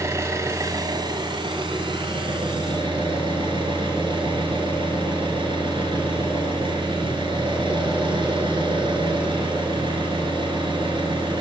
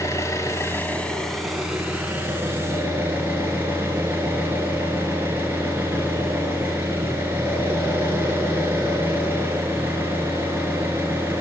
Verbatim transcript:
(no speech)